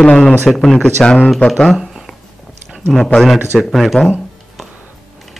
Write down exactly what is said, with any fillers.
நம்ம செட் பண்ணிருக்க சேனல் பார்த்தா நம்ம பதினெட்டு செட் பண்ணிருக்கோம்.